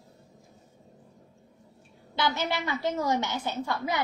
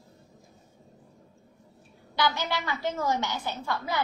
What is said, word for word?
Đầm em đang mặc trên người mã sản phẩm là